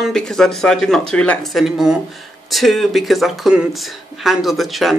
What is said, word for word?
One, because I decided not to relax anymore. Two, because I couldn't handle the transition.